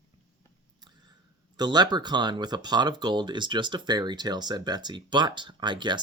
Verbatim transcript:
The leprechaun with a pot of gold is just a fairy tale, said Betsy, but I guess